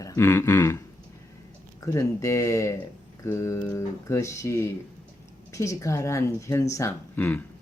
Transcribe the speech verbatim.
음, 음. 그런데 그, 그것이 피지컬한 현상, 음.